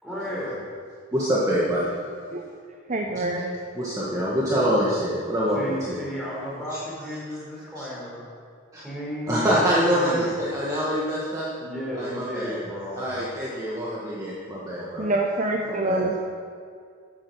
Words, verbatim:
What's up, everybody? Hey, Greg. What's up, y'all? What y'all on this shit? What I want to say? I'm about to give this disclaimer. Clean. I know, I already messed up? Yeah, right, my bad, bro. All right, thank you. Welcome again. My bad, bro. No personal